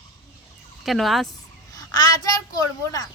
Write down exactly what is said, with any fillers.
কেন আজ আজ আর করবো না।